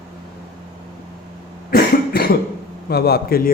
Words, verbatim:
अब आपके लिए